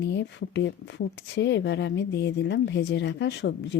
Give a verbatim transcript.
নিয়ে ফুটে ফুটছে, এবার আমি দিয়ে দিলাম ভেজে রাখা সবজি।